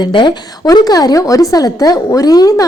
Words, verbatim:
ഒരു കാര്യം ഒരു സ്ഥലത്ത് ഒരേ